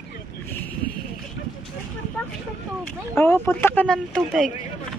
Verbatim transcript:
Oo, oh, punta ka ng tubig.